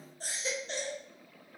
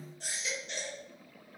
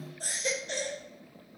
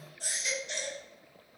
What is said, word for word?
(no speech)